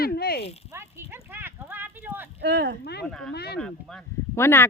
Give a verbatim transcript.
เว้ยว่าขี่ข้างข้าเขาว่าพี่โดดเออมันกูมันหัวหน้า